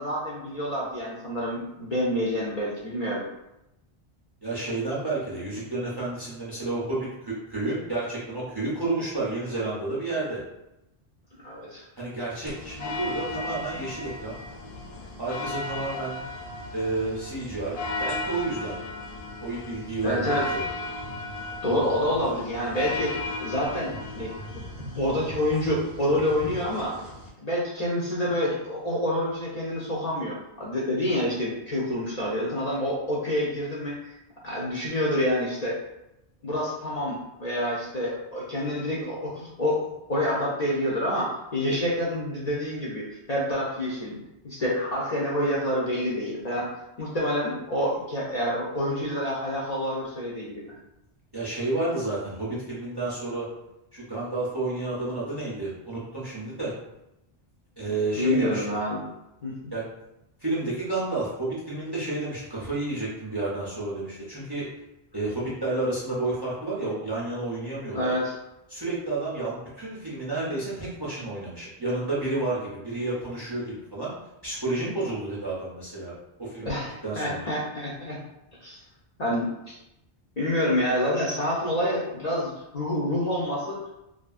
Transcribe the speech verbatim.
zaten biliyorlardı yani sanırım beğenmeyeceğini, belki bilmiyorum. Ya şeyden belki de Yüzüklerin Efendisi'nde mesela o Hobbit kö- köyü, gerçekten o köyü kurmuşlar Yeni Zelanda'da bir yerde. Evet. Hani gerçek. Şimdi burada tamamen yeşil ekran. Arkası tamamen e, C G I. Belki o yüzden o ilgiyi Evet, evet. vermiyor. Doğru, o da olabilir. Yani belki zaten e, oradaki oyuncu o rolü oynuyor ama belki kendisi de böyle o, o rolün içine kendini sokamıyor. De, dedin ya işte köy kurmuşlar diye. Zaten adam o, o köye girdi mi yani düşünüyordur yani işte burası tamam veya işte kendini direkt o, o, o- oraya adapte ediyordur ama yeşil ekranın de- dediğin gibi her taraf yeşil. İşte arkaya ne koyacakları belli değil falan. Muhtemelen o ke- yani oyuncuyla da alakalı olabilir söylediğin gibi. Ya şey vardı zaten Hobbit filminden sonra şu Gandalf'ı oynayan adamın adı neydi? Unuttum şimdi de. Ee, şey Bilmiyorum demişti. ya. Ya filmdeki Gandalf. Hobbit filminde şey demişti. Kafayı yiyecektim bir yerden sonra demişti. Çünkü e, Hobbitlerle arasında boy farkı var ya, yan yana oynayamıyorlar. Evet. Sürekli adam yan, bütün filmi neredeyse tek başına oynamış. Yanında biri var gibi, biriyle konuşuyor gibi falan. Psikolojim bozuldu dedi adam mesela o film bittikten sonra. Ben bilmiyorum ya. Zaten sanatın olayı biraz ruh, ruh olması.